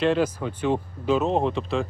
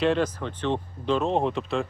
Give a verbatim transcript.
через оцю дорогу, тобто